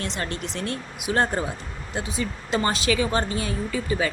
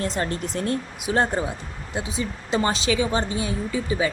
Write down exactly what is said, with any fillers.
ਸਾਡੀ ਕਿਸੇ ਨੇ ਸੁਲ੍ਹਾ ਕਰਵਾਤੀ ਤਾਂ ਤੁਸੀਂ ਤਮਾਸ਼ੇ ਕਿਉਂ ਕਰਦੀਆਂ YouTube 'ਤੇ ਬੈਠ